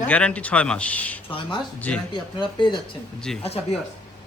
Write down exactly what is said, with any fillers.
Guarantee ছয় মাস ছয় মাস guarantee আপনারা পেয়ে যাচ্ছেন জি। আচ্ছা ভিউয়ার্স